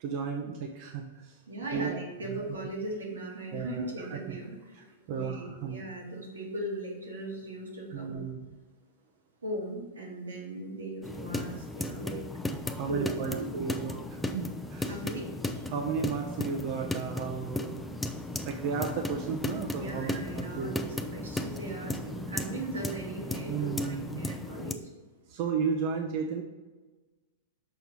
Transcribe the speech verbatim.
to join like Yeah, yeah, like there were colleges like Narayana and uh, Chaitanya. uh, We, yeah, those people, lecturers used to come mm, home and then they used to ask, uh, like, how many to points did you got? how many? How many marks you got? Uh, how, like they asked the questions, no? So how Yeah, many marks yeah, you these questions they ask have been done anyway to mm. join their college. So you joined Chaitanya